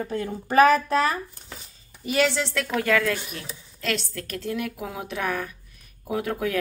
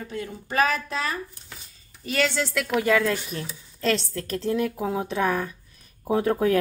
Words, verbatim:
Voy a pedir un plata. Y es este collar de aquí. Este que tiene con otra, con otro collar.